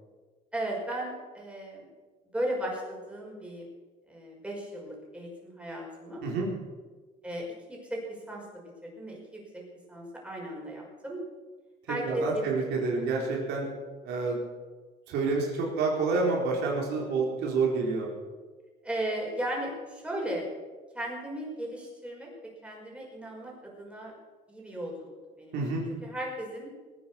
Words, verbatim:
Evet, ben, eee, böyle başladığım bir, eee, beş yıllık eğitim hayatımı, Hı hı. eee, iki yüksek lisansla bitirdim ve iki yüksek lisansı aynı anda yaptım. Herkes Tekrardan tebrik yetişkin ederim. Gerçekten, eee, söylemesi çok daha kolay ama başarması oldukça zor geliyor. Eee, yani, şöyle, kendimi geliştirmek ve kendime inanmak adına iyi bir yolculuktu benim Hı için. hı. Çünkü herkesin